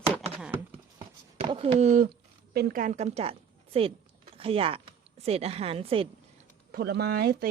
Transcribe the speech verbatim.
เศษอาหารก็คือเป็นการกำจัดเศษขยะเศษอาหารเศษผลไม้